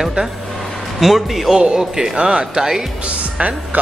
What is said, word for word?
ওটা moody O okay types and